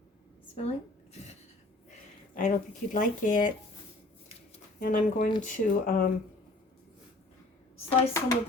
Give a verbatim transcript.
Smell it? I don't think you'd like it. And I'm going to um, slice some of